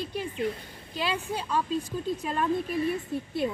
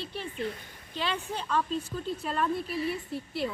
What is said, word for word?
तरीके से कैसे आप स्कूटी चलाने के लिए सीखते हो।